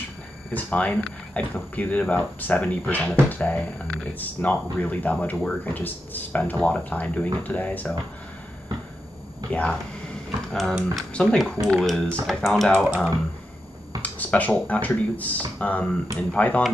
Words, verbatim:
is fine. I've completed about seventy percent of it today, and it's not really that much work. I just spent a lot of time doing it today, so yeah. Um, something cool is I found out um, special attributes um, in Python.